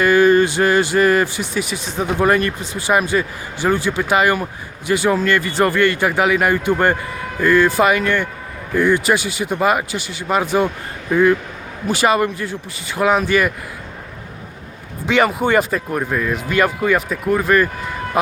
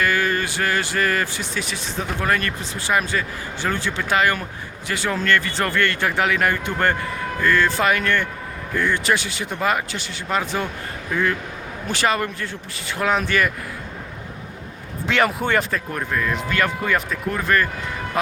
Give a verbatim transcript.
Że, że wszyscy jesteście zadowoleni. Słyszałem, że, że ludzie pytają gdzieś o mnie, widzowie i tak dalej na YouTube. Fajnie, cieszę się, to ba cieszę się bardzo. Musiałem gdzieś opuścić Holandię. Wbijam chuja w te kurwy, wbijam chuja w te kurwy.